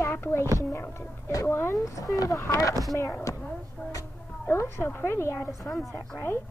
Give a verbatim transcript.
Appalachian Mountains. It runs through the heart of Maryland. It looks so pretty at a sunset, right?